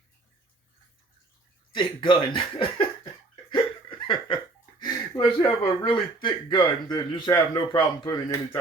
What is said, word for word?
thick gun. Unless you have a really thick gun, then you should have no problem putting any type